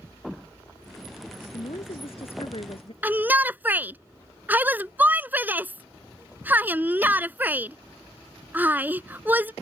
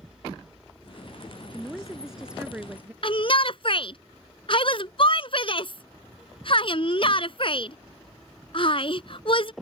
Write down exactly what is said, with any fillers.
The noise of this discovery was... I'm not afraid! I was born for this! I am not afraid! I was